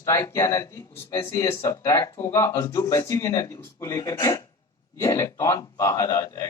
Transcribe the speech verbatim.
Strike की energy, उसमें से ये सब्ट्रैक्ट होगा और जो बची हुई एनर्जी उसको लेकर के ये इलेक्ट्रॉन बाहर आ जाएगा।